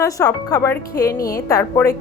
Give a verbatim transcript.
সব খাবার খেয়ে নিয়ে তারপরে